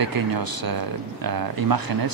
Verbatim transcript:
pequeños eh, eh, imágenes